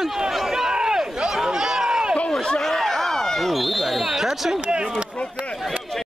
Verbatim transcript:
Ooh, he's like catching.